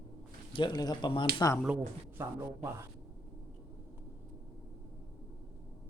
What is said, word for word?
เยอะเลยครับประมาณสามโลสามโลกว่า